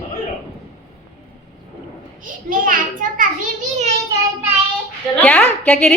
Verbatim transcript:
मेरा हाथ कभी भी नहीं चलता है। क्या क्या कह रही?